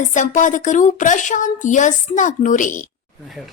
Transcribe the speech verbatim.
ಸಂಪಾದಕರು Prashant S Nagnuri.